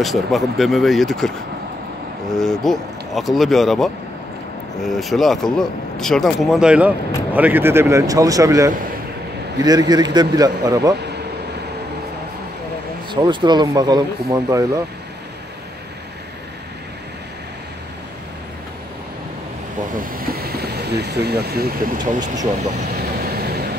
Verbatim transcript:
Arkadaşlar bakın B M W yedi kırk. Ee, bu akıllı bir araba. Ee, şöyle akıllı. Dışarıdan kumandayla hareket edebilen, çalışabilen, ileri geri giden bir araba. Çalıştıralım bakalım kumandayla. Bakın direksiyon yatıyor. Kendi çalıştı şu anda.